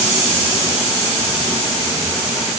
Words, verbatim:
(no speech)